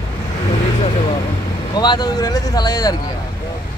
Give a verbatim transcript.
Kok atau udah lihat salah ya dari